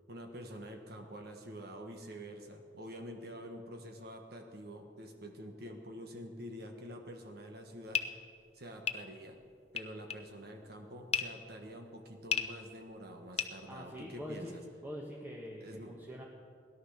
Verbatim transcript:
una persona del campo a la ciudad o viceversa. Obviamente va a haber un proceso adaptativo. Después de un tiempo yo sentiría que la persona de la ciudad se adaptaría, pero la persona del campo se adaptaría un poquito más demorado, más tardado. Ah, sí, ¿qué piensas? Decís, vos decís que, es, que funciona